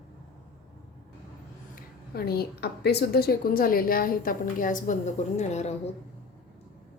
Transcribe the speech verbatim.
आणि आप्पेसुद्धा शेकून झालेले आहेत. आपण गॅस बंद करून देणार आहोत.